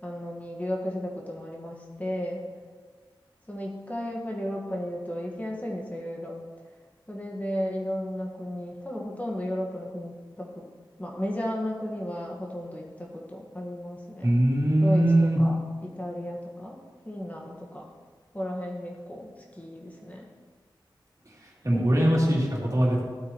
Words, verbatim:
あのに留学してたこともありまして、そのいっかいやっぱりヨーロッパにいると行きやすいんですよ、いろいろ。それでいろんな国、多分ほとんどヨーロッパの国行ったこと、まあ、メジャーな国はほとんど行ったことありますうーね。ドイツとん。かイタリアとかフィンランドとか、ここら辺結構好きですね。でも羨ましいしか言葉で